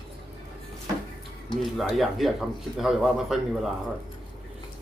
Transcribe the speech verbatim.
มีหลายอย่างที่อยากทำคลิปนะครับแต่ว่าไม่ค่อยมีเวลาเท่าไหร่